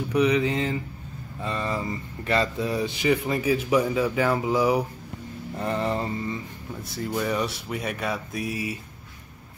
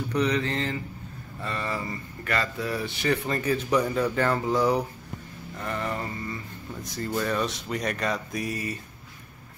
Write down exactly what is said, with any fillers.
put it in. Um, got the shift linkage buttoned up down below. Um, let's see what else. We had got the